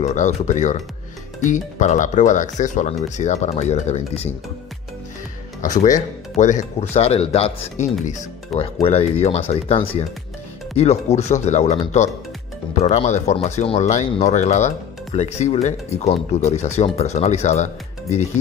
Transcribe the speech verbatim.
grado superior y para la prueba de acceso a la universidad para mayores de veinticinco. A su vez, puedes cursar el Dutch English o Escuela de Idiomas a Distancia y los cursos del Aula Mentor, un programa de formación online no reglada, flexible y con tutorización personalizada dirigida